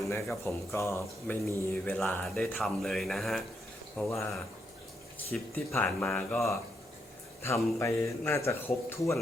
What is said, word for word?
นะครับผมก็ไม่มีเวลาได้ทำเลยนะฮะเพราะว่าคลิปที่ผ่านมาก็ทำไปน่าจะครบถ้วน